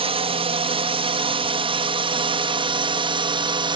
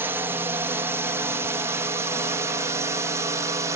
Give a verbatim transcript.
(no speech)